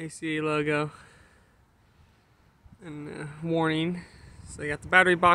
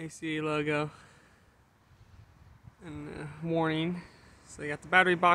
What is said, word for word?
A C logo and uh, warning. So they got the battery box.